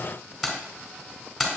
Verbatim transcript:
(no speech)